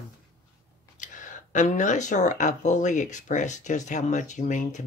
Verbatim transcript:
I'm not sure I fully expressed just how much you mean to me.